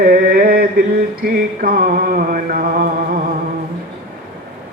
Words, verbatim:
दिल ठिकाना